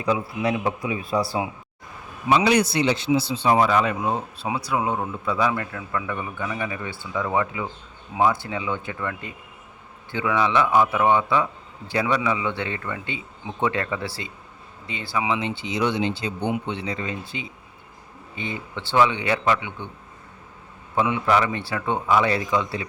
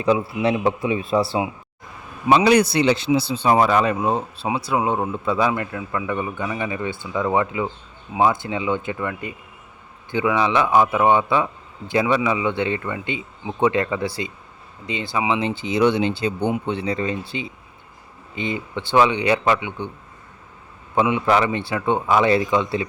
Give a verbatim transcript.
కలుగుతుందని భక్తుల విశ్వాసం. మంగళగిరి శ్రీ లక్ష్మీనరసింహస్వామి ఆలయంలో సంవత్సరంలో రెండు ప్రధానమైనటువంటి పండుగలు ఘనంగా నిర్వహిస్తుంటారు. వాటిలో మార్చి నెలలో వచ్చేటువంటి తిరునాళ్ళ, ఆ తర్వాత జనవరి నెలలో జరిగేటువంటి ముక్కోటి ఏకాదశి. దీనికి సంబంధించి ఈరోజు నుంచే భూమి పూజ నిర్వహించి ఈ ఉత్సవాలకు ఏర్పాట్లకు పనులు ప్రారంభించినట్టు ఆలయ అధికారులు తెలిపారు.